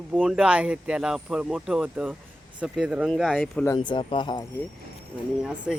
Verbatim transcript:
बोंड आहेत, त्याला फळ मोठं होतं, सफेद रंग आहे फुलांचा पहा आहे. आणि असं